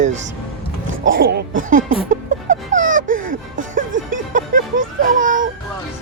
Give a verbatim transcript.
is. Oh! I almost fell out. Gloves.